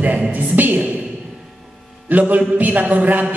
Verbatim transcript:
Sbir lo colpiva con rabbia